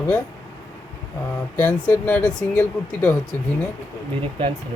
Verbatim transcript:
হবে pant set না এটা সিঙ্গেল কুর্তিটা হচ্ছে ভিনেক ভিনেক প্যান্ট সেট